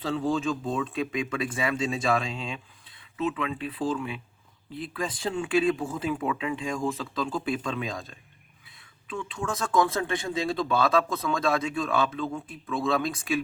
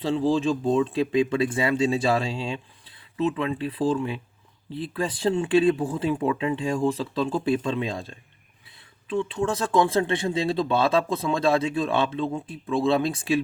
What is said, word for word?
वो जो बोर्ड के पेपर एग्ज़ाम देने जा रहे हैं टू ट्वेंटी फोर में, ये क्वेश्चन उनके लिए बहुत इंपॉर्टेंट है, हो सकता है उनको पेपर में आ जाए। तो थोड़ा सा कंसंट्रेशन देंगे तो बात आपको समझ आ जाएगी और आप लोगों की प्रोग्रामिंग स्किल